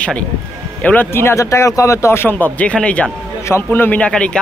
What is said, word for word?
শাড়ি এগুলো তিন হাজার টাকার কমে তো অসম্ভব, যেখানেই যান সম্পূর্ণ মিনাকারি।